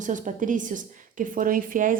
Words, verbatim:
seus patrícios, que foram infiéis